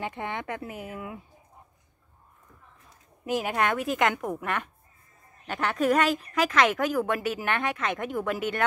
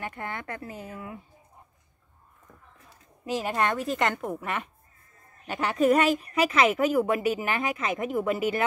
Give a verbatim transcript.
นะคะแป๊บหนึ่งนี่นะคะวิธีการปลูกนะนะคะคือให้ให้ไข่เขาอยู่บนดินนะให้ไข่เขาอยู่บนดินแล้ว